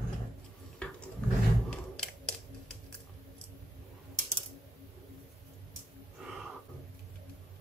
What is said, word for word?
(no speech)